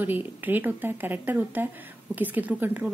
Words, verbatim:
trait होता है, character होता है, वो किसके थ्रू कंट्रोल